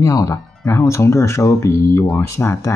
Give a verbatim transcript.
妙了。然后从这儿收笔往下带。